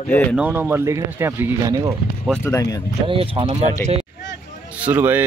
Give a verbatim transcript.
ए नौ number लेख्नुहोस् त्यहाँ free kick हानेको कस्तो दामी हान्छ छ नम्बर चाहिँ सुरु भयो।